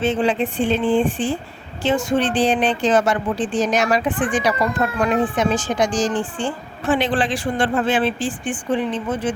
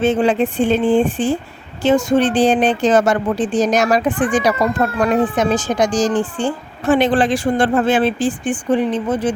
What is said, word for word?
এগুলাকে ছিলে নিয়েছি। কেউ ছুরি দিয়ে নেয়, কেউ আবার বটি দিয়ে নেয়। আমার কাছে যেটা কমফর্ট মনে হয়েছে আমি সেটা দিয়ে নিছি। এখন এগুলাকে সুন্দরভাবে আমি পিস পিস করে নিব। যদি